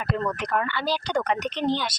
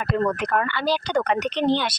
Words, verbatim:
কার্টের মধ্যে, কারণ আমি একটা দোকান থেকে নিয়ে আসি